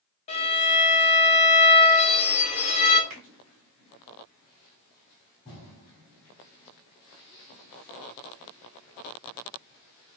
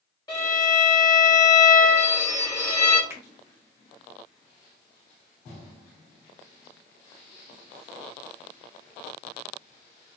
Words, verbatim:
(no speech)